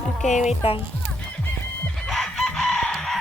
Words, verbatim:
Okay, wait lang.